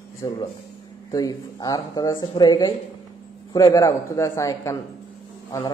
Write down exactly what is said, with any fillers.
জরুরত তো আর হতা আছে ফুরাই গাই ফুরাই বেড়া করতে দা চাই একখান